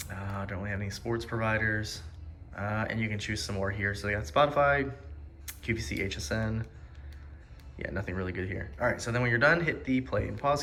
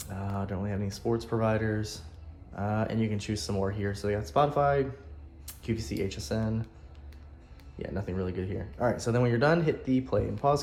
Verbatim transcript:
Uh, don't really have any sports providers. Uh, and you can choose some more here. So they got Spotify, Q V C, H S N. Yeah, nothing really good here. All right, so then when you're done, hit the play and pause